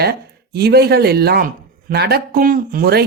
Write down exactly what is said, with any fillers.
இவைகள் எல்லாம் நடக்கும் முறை